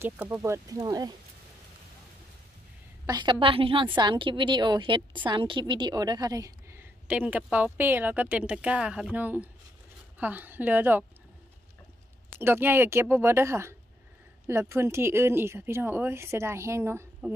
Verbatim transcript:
เก็บกับเบิดพี่น้องเอ้ยไปกลับบ้านพี่น้องสามคลิปวิดีโอเฮ็ดสามคลิปวิดีโอด้วยค่ะเลยเต็มกระเป๋าเป้แล้วก็เต็มตะกร้าค่ะพี่น้องค่ะเหลือดอกดอกใหญ่ก็เก็บบ่เบิดด้วยค่ะแล้วพื้นที่อื่นอีกค่ะพี่น้องเอ้ยเสียดายแห้งเนาะ